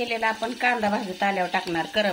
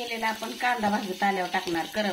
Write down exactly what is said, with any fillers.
केलेला आपण कांदा भाजून आल्यावर टाकणार. करप